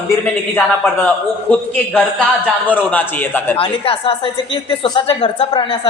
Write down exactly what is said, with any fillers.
मंदिर में लेके जाना पड़ता था, वो खुद के घर का जानवर होना चाहिए था करके। आणि ते असं असायचं की ते स्वतःच्या घरचा प्राणी असा